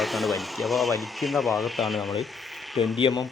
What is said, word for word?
ഭാഗത്താണ് വലിക്കുക. അപ്പോൾ ആ വലിക്കുന്ന ഭാഗത്താണ് നമ്മൾ ട്വൻറ്റി എം എം